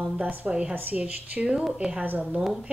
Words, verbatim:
Um, that's why it has C H two. It has a lone pair.